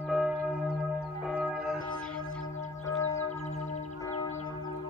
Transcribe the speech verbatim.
(no speech)